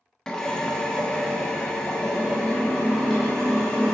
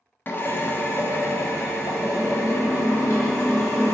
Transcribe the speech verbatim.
(no speech)